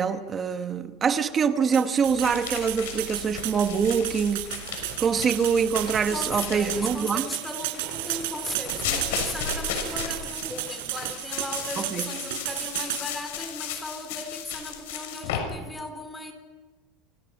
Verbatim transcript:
Uh, achas que eu, por exemplo, se eu usar aquelas aplicações como o Booking, consigo encontrar esses hotéis Consegue, bons lá? só que está num, num conceito. Não custa nada muito mais caro no Booking. Claro, tem lá outras Ok. opções um bocadinho mais baratas, mas falo daqui que está na Booking onde eu já tive algo mais